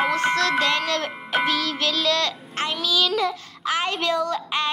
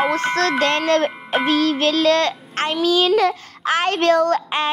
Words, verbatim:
house, then we will, I mean, I will